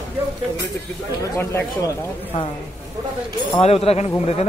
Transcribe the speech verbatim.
One lakh से होता है। हाँ, हमारे उत्तराखंड घूम रहे थे ना।